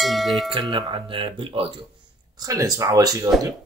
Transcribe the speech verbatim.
اللي يتكلم عن بالاوديو. خلينا نسمع اول شيء الاوديو.